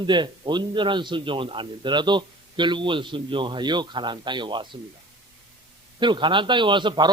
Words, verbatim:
그런데 온전한 순종은 아니더라도 결국은 순종하여 가나안 땅에 왔습니다. 그리고 가나안 땅에 와서 바로